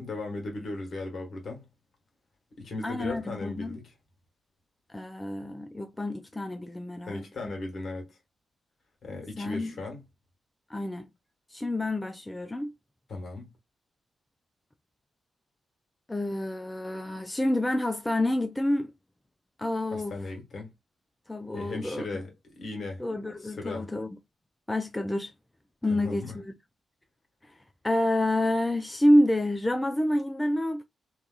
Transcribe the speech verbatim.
Devam edebiliyoruz galiba buradan. İkimiz de Aynen birer öyle tane mi buradan. bildik? Ee, Yok, ben iki tane bildim Sen iki herhalde. tane bildin, evet. Ee, iki bir Sen şu an. aynen. Şimdi ben başlıyorum. Tamam. Ee, şimdi ben hastaneye gittim. Hastaneye Of, gittin. tabu E, oldu. hemşire, iğne, Dur dur dur tabu sıra. tabu. Başka dur. Bununla Tamam mı? geçmiyorum. Ee, şimdi Ramazan ayında ne yap?